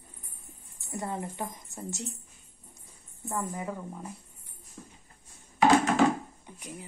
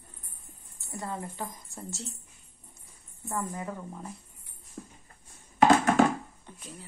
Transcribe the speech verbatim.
ഇതാണ് കേട്ടോ സഞ്ചി. ഇത് അമ്മയുടെ റൂമാണേ. ഓക്കെ.